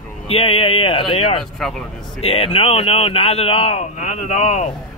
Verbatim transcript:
Yeah, yeah, yeah. They are. Much trouble in this city. Yeah, no, no, not at all, not at all.